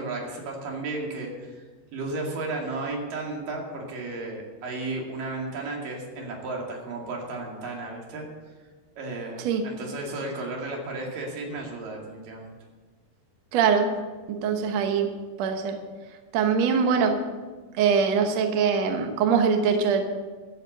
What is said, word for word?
Para que sepas también que luz de afuera no hay tanta porque hay una ventana que es en la puerta, es como puerta-ventana, ¿viste? Eh, sí. Entonces eso del color de las paredes que decís me ayuda definitivamente. Claro, entonces ahí puede ser. También, bueno, eh, no sé qué, cómo es el techo de